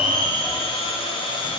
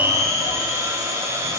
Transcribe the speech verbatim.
(no speech)